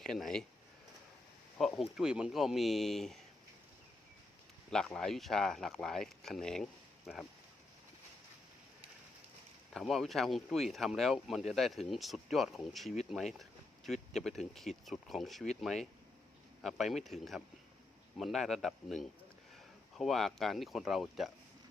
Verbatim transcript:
แค่ไหนเพราะฮวงจุ้ยมันก็มีหลากหลายวิชาหลากหลายแขนงนะครับถามว่าวิชาฮวงจุ้ยทำแล้วมันจะได้ถึงสุดยอดของชีวิตไหมชีวิตจะไปถึงขีดสุดของชีวิตไหมไปไม่ถึงครับมันได้ระดับหนึ่งเพราะว่าการที่คนเราจะ